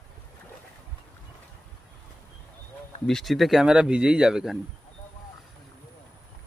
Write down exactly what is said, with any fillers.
বৃষ্টিতে ক্যামেরা ভিজেই যাবে খানি।